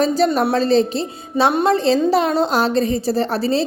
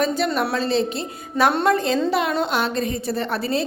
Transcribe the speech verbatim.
പ്രപഞ്ചം നമ്മളിലേക്ക് നമ്മൾ എന്താണോ ആഗ്രഹിച്ചത് അതിനെ